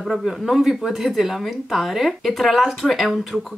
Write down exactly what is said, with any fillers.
proprio non vi potete lamentare. E tra l'altro è un trucco